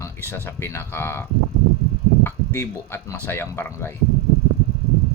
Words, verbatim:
ang isa sa pinaka aktibo at masayang barangay.